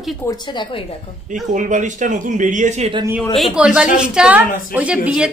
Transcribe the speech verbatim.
কি করছে দেখো, এই দেখো এই কোল বালিশটা নতুন বেরিয়েছে, এটা নিয়ে ওরা এই কোল বালিশটা ওই যে বিয়ে